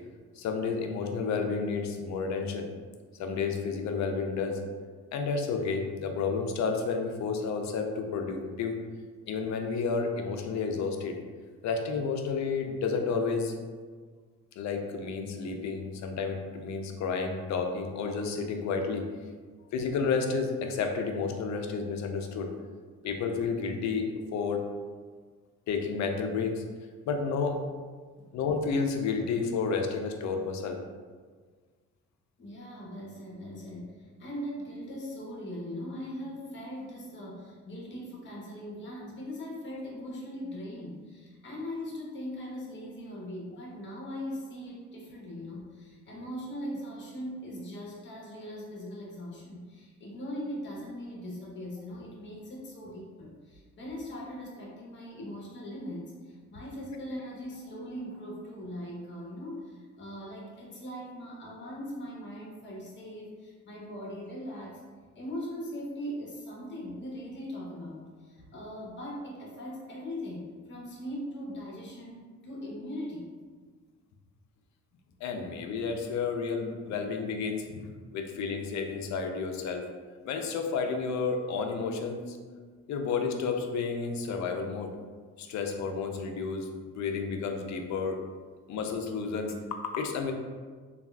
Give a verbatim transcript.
Some days emotional well-being needs more attention. Some days physical well-being does. And that's okay. The problem starts when we force ourselves to productive even when we are emotionally exhausted. Resting emotionally doesn't always like means sleeping. Sometimes it means crying, talking, or just sitting quietly. Physical rest is accepted, emotional rest is misunderstood. People feel guilty for taking mental breaks, but no, no one feels guilty for resting a stored muscle. Yeah, well said, well said. And that guilt is so real, you know. I have felt this uh, guilty for canceling plans because I felt emotionally drained. And I used to think I was lazy or weak, but now I see it differently, you know. Emotional exhaustion is just as real as physical exhaustion. Ignoring it doesn't mean it disappears, you know, it makes it so deeper. When I started respecting my emotional limits, my physical energy slowly improved too. Like, uh, you know, uh, like it's like my, uh, once my mind felt safe, my body relaxed. Emotional safety is something we rarely talk about, uh, but it affects everything from sleep to digestion to immunity. And maybe that's where real well being begins with feeling safe inside yourself. When you stop fighting your own emotions, your body stops being in survival mode. Stress hormones reduce, breathing becomes deeper, muscles loosen. It's a